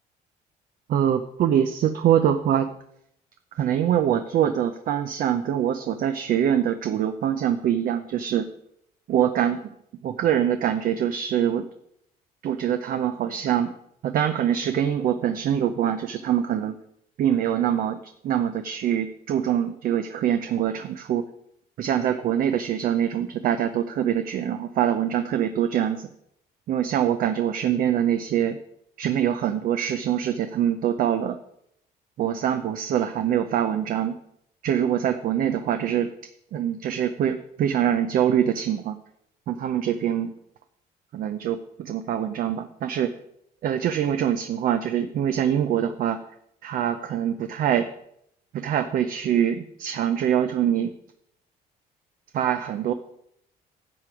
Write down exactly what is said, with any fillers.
呃，布里斯托的话，可能因为我做的方向跟我所在学院的主流方向不一样，就是我感我个人的感觉就是我我觉得他们好像，呃，当然可能是跟英国本身有关，就是他们可能并没有那么那么的去注重这个科研成果的产出，不像在国内的学校那种，就大家都特别的卷，然后发的文章特别多这样子。因为像我感觉我身边的那些，身边有很多师兄师姐，他们都到了博三博四了，还没有发文章。这如果在国内的话，这是嗯，这是会非常让人焦虑的情况。那他们这边可能就不怎么发文章吧。但是呃，就是因为这种情况，就是因为像英国的话，他可能不太不太会去强制要求你发很多